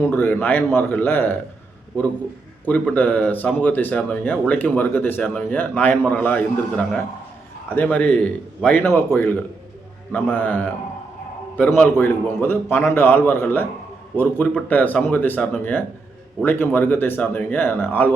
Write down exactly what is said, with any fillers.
மூன்று நாயன்மார்களில் ஒரு குறிப்பிட்ட சமூகத்தை சேர்ந்தவங்க, உழைக்கும் வர்க்கத்தை சேர்ந்தவங்க நாயன்மார்களாக இருந்திருக்கிறாங்க. அதே மாதிரி வைணவ கோயில்கள், நம்ம பெருமாள் கோயிலுக்கு போகும்போது பன்னெண்டு ஆழ்வார்களில் ஒரு குறிப்பிட்ட சமூகத்தை சார்ந்தவங்க, உழைக்கும் வர்க்கத்தை சார்ந்தவங்க ஆழ்வார்